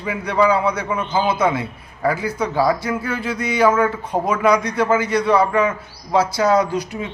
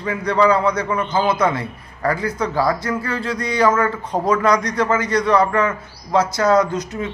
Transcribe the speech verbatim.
Punishment দেবার আমাদের কোনো ক্ষমতা নেই। অ্যাটলিস্ট তো গার্জেনকেও যদি আমরা একটু খবর না দিতে পারি যে আপনার বাচ্চা দুষ্টুমি